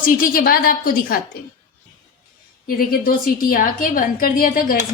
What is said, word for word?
सीटी के बाद आपको दिखाते हैं। ये देखिए दो सीटी आके बंद कर दिया था गैस।